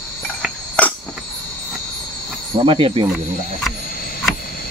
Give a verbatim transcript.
Nggak mati api yang begini, enggak ya?